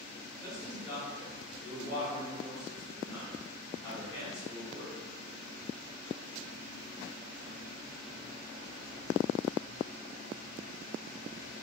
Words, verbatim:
Just as doctrine will water courses tonight, our hands will work.